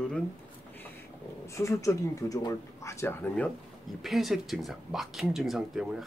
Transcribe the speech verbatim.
은 수술적인 교정을 하지 않으면 이 폐색 증상, 막힘 증상 때문에